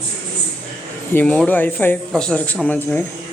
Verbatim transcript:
ఈ మూడు I five ప్రాసెసర్కి సంబంధించినవి.